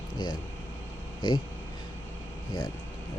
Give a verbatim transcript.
Ayan. Okay? Ayan.